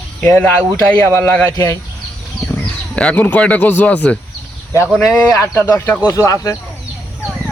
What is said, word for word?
এ উঠাই আবার লাগাইতে হয়। এখন কয়টা কচু আছে? এখন এই আটটা দশটা কচু আছে।